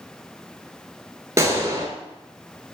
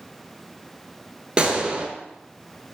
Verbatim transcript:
(no speech)